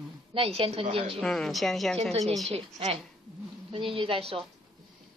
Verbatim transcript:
那你先吞进去。嗯，先先先吞进去，哎，吞进去再说。